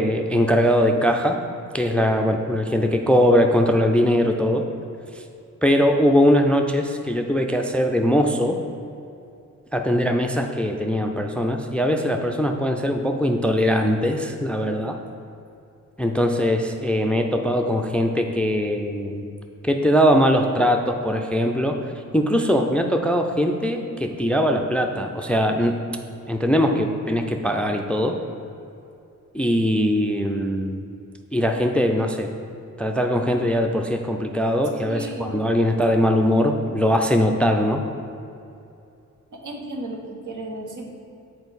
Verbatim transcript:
eh, encargado de caja, que es la, bueno, la gente que cobra, controla el dinero, todo. Pero hubo unas noches que yo tuve que hacer de mozo, atender a mesas que tenían personas, y a veces las personas pueden ser un poco intolerantes, la verdad. Entonces eh, me he topado con gente que, que te daba malos tratos, por ejemplo. Incluso me ha tocado gente que tiraba la plata. O sea, entendemos que tenés que pagar y todo. Y, y la gente, no sé, tratar con gente ya de por sí es complicado. Y a veces cuando alguien está de mal humor, lo hace notar, ¿no? Entiendo lo que quieres decir.